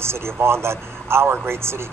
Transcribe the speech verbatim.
city of Vaughan that our great city